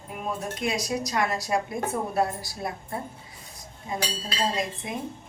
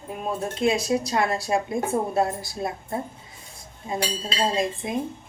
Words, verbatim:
मोदकी असे छान असे आपले चवदार असे लागतात. त्यानंतर घालायचे